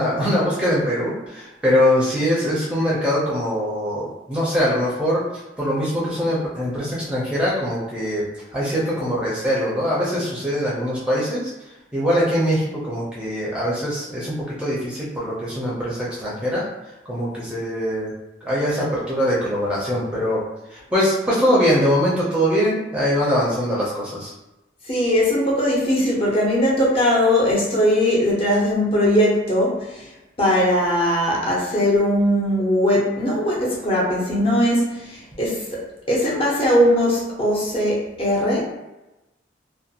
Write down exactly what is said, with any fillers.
una búsqueda en Perú, pero sí es, es un mercado como, no sé, a lo mejor por lo mismo que es una em- empresa extranjera, como que hay cierto como recelo, ¿no? A veces sucede en algunos países, igual aquí en México como que a veces es un poquito difícil por lo que es una empresa extranjera, como que se haya esa apertura de colaboración, pero pues, pues todo bien, de momento todo bien, ahí van avanzando las cosas. Sí, es un poco difícil porque a mí me ha tocado, estoy detrás de un proyecto para hacer un web, no web scrapping, sino es, es, es en base a unos O C R,